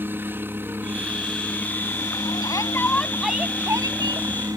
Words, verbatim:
Andauernd, are you kidding me?